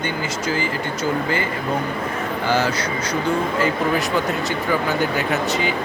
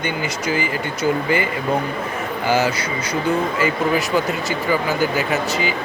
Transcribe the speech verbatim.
দিন নিশ্চয়ই এটি চলবে এবং শুধু এই প্রবেশপথের চিত্র আপনাদের দেখাচ্ছি।